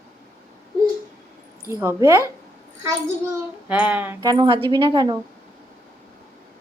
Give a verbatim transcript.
কি হবে? হ্যাঁ, কেন হাত দিবি না কেন?